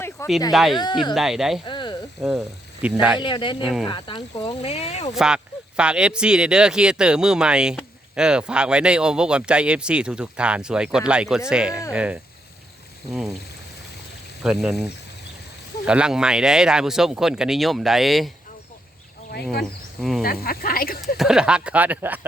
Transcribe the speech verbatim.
ปินได้ปินได้ได้เออเออปินได้แล้วได้แนวขาตังกองแล้วฝากฝาก เอฟ ซี เด้อครีเอเตอร์มือใหม่เออฝากไว้ในอ้อมอกอ้อมใจ เอฟ ซี ทุกๆท่านสวยกดไลค์กดแชร์เอออืมเพิ่นนั้นกำลังใหม่ได้ทานผู้ชมคนกันนิยมได้เอาไว้ก่อนจัดพักขายก่อนจัดพักก่อน